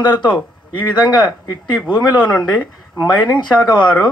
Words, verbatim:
అందరితో ఈ విధంగా ఇట్టి భూమిలో నుండి మైనింగ్ శాఖ వారు